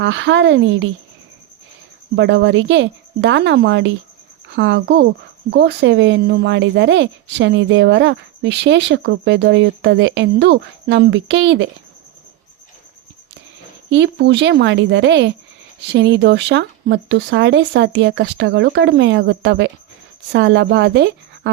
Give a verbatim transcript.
ಆಹಾರ ನೀಡಿ, ಬಡವರಿಗೆ ದಾನ ಮಾಡಿ ಹಾಗೂ ಗೋಸೇವೆಯನ್ನು ಮಾಡಿದರೆ ಶನಿದೇವರ ವಿಶೇಷ ಕೃಪೆ ದೊರೆಯುತ್ತದೆ ಎಂದು ನಂಬಿಕೆ ಇದೆ. ಈ ಪೂಜೆ ಮಾಡಿದರೆ ಶನಿದೋಷ ಮತ್ತು ಸಾಡೆ ಸಾತಿಯ ಕಷ್ಟಗಳು ಕಡಿಮೆಯಾಗುತ್ತವೆ. ಸಾಲಬಾಧೆ